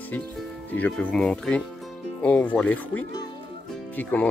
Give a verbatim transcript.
Ici, si je peux vous montrer, on voit les fruits qui commencent